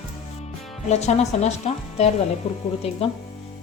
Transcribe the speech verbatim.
आपला छान असा नाश्ता तयार झाला आहे, कुरकुरीत एकदम.